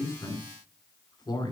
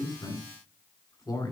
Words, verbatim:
Houston, Florida.